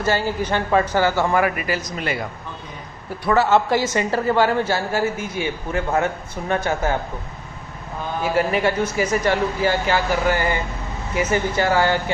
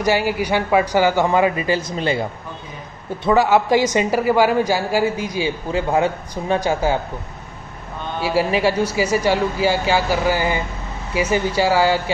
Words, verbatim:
जाएंगे किसान पाठशाला तो हमारा डिटेल्स मिलेगा। okay. तो थोड़ा आपका ये सेंटर के बारे में जानकारी दीजिए, पूरे भारत सुनना चाहता है आपको। आ... ये गन्ने का जूस कैसे चालू किया, क्या कर रहे हैं, कैसे विचार आया, क्या